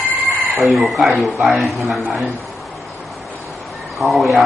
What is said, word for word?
ไปอยู่ใกล้อยู่ไกลขนาดไหนเขาอยาก